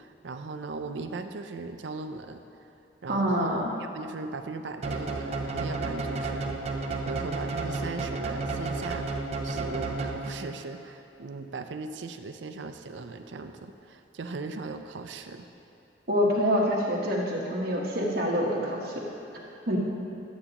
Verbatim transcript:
然后呢，我们一般就是交论文，然后要么就是百分之百的论文，要不然就是比如说百分之三十的线下写论文，或者是嗯百分之七十的线上写论文，这样子就很少有考试。我朋友他学政治，他们有线下论文考试。嗯